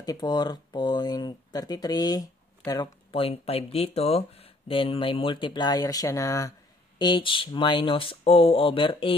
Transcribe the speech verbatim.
thirty-four point three three pero zero point five dito. Then may multiplier siya na H minus O over A